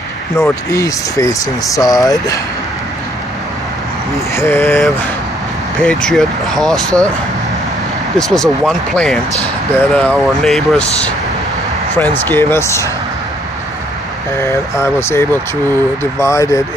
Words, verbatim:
northeast facing side, we have Patriot Hosta. This was a one plant that our neighbors, friends gave us, and I was able to divide it